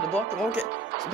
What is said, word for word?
de bord. Ok.